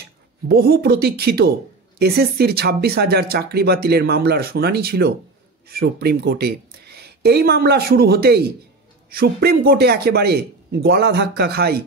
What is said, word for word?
বহু প্রতীক্ষিত এসএসসির ছাব্বিশ হাজার চাকরি বাতিলের মামলার শুনানি ছিল সুপ্রিম কোর্টে। এই মামলা শুরু হতেই সুপ্রিম কোর্টে একেবারে গলা ধাক্কা খায়